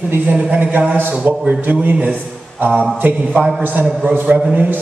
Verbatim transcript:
For these independent guys, so what we're doing is um, taking five percent of gross revenues